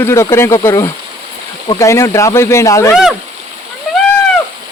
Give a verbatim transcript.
చూడు ఒక్కరే ఇంకొకరు ఒక ఆయన డ్రాప్ అయిపోయింది ఆల్రెడీ.